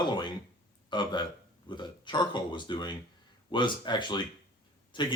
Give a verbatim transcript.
mellowing of that, what that charcoal was doing, was actually